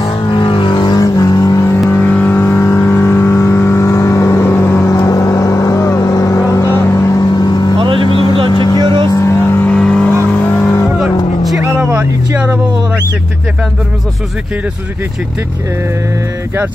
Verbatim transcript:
Aracımızı buradan çekiyoruz. Burada iki araba, iki araba olarak çektik. Defender'ımızla Suzuki ile Suzuki'yi çektik. Ee, gerçekten